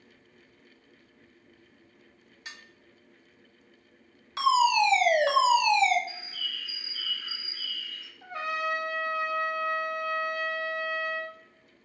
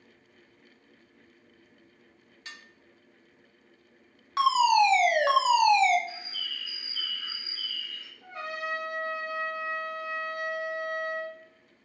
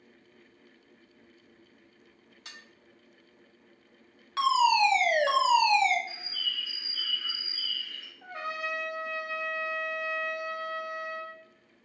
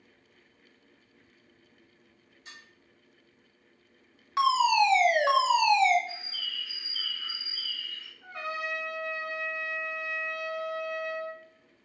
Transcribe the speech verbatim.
(no speech)